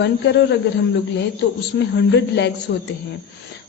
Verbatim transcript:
one crore अगर हम लोग लें तो उसमें हंड्रेड लैक्स होते हैं